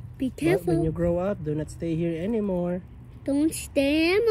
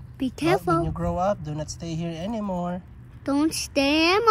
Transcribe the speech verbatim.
Be careful. But when you grow up, do not stay here anymore. Don't stay anymore.